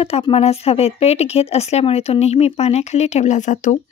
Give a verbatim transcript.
तापमानात हवेत पेट घेत असल्यामुळे तो नेहमी पाण्याखाली ठेवला जातो